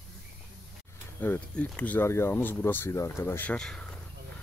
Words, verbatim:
Evet, ilk güzergahımız burasıydı arkadaşlar.